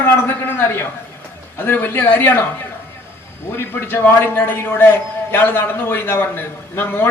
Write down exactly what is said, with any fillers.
നടന്നിക്കണെന്ന് അറിയോ? അതൊരു വലിയ കാര്യമാണോ? ഊരിപ്പിടിച്ച വാളിന്റെ ഇടയിലൂടെ ഇയാൾ നടന്നുപോയി എന്നാ പറഞ്ഞത്.